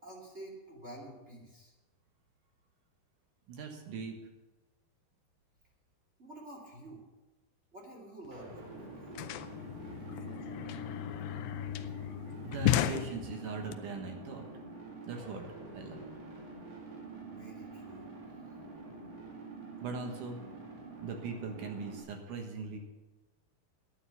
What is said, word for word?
I would say to value peace. That's deep. What about you? What have you learned? That patience is harder than I thought. That's what I love. Very true. But also, the people can be surprisingly